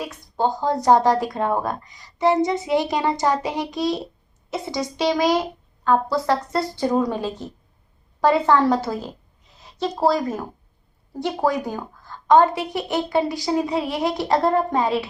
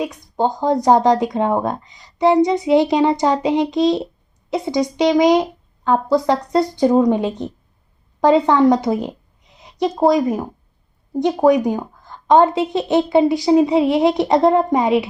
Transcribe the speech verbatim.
Six बहुत ज़्यादा दिख रहा होगा। तो एंजल्स यही कहना चाहते हैं कि इस रिश्ते में आपको सक्सेस ज़रूर मिलेगी, परेशान मत होइए। ये कोई भी हो, ये कोई भी हो। और देखिए एक कंडीशन इधर ये है कि अगर आप मैरिड हैं